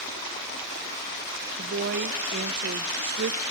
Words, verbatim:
The boy answered, "This